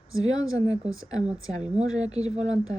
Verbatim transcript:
związanego z emocjami. Może jakieś wolontariat,